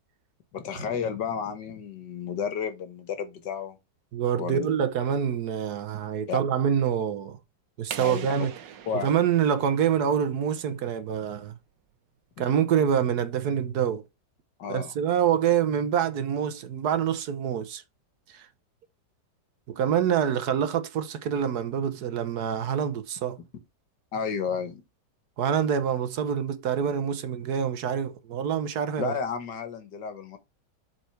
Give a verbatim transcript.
بتخيل بقى مع مين مدرب المدرب بتاعه. جوارديولا. جوارديولا كمان آه، هيطلع منه مستوى جامد. واحد. وكمان لو كان جاي من أول الموسم كان هيبقى، كان ممكن يبقى من هدافين الدوري. بس اه. بقى هو جاي من بعد الموسم، من بعد نص الموسم. وكمان اللي خلاه خد فرصة كده لما مبابي، لما هالاند اتصاب. ايوه ايوه. وهالاند هيبقى متصاب تقريبا الموسم الجاي، ومش عارف والله، مش عارف لا هيبقى. يا عم هالاند لعب الماتش.